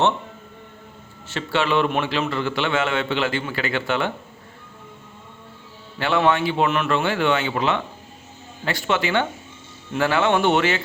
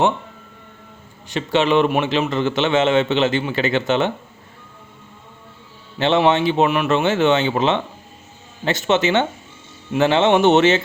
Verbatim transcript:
ஷிப்கார்டில் ஒரு மூணு கிலோமீட்டர் இருக்கிறதால வேலை வாய்ப்புகள் அதிகமாக கிடைக்கிறதால நிலம் வாங்கி போடணுன்றவங்க இது வாங்கி போடலாம். நெக்ஸ்ட் பார்த்திங்கன்னா இந்த நிலம் வந்து ஒரு ஏக்கர்